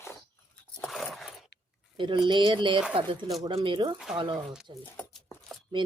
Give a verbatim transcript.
మీరు layer layer పద్ధతిలో కూడా మీరు ఫాలో అవ్వచ్చండి.